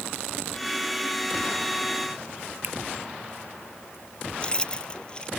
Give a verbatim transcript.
(no speech)